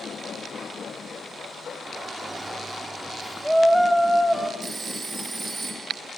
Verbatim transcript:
(no speech)